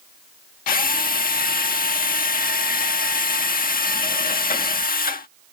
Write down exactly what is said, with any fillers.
(no speech)